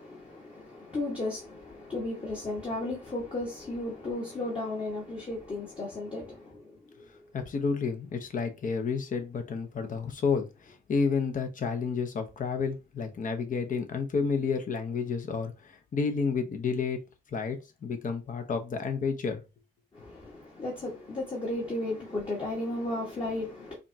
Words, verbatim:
to just to be present. Traveling focus you to slow down and appreciate things, doesn't it? Absolutely, it's like a reset button for the soul. Even the challenges of travel, like navigating unfamiliar languages or dealing with delayed flights, become part of the adventure. That's a that's a great way to put it. I remember a flight